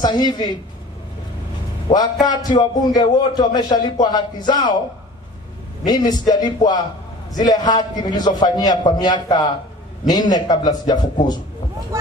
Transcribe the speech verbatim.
Sasa hivi wakati wabunge wote wameshalipwa haki zao, mimi sijalipwa zile haki nilizofanyia kwa miaka minne kabla sijafukuzwa.